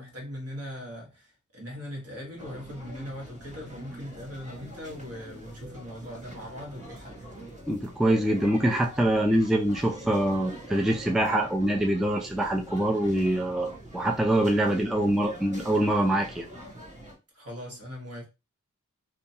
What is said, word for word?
محتاج مننا ان احنا نتقابل وهياخد مننا وقت وكده، فممكن نتقابل انا وانت و- ونشوف الموضوع ده مع بعض وايه حل. كويس جدا، ممكن حتى ننزل نشوف آه، تدريب سباحة أو نادي بيدرب سباحة للكبار و- آه، وحتى أجرب اللعبة دي لأول مرة، لأول مرة معاك يعني. خلاص انا موافق.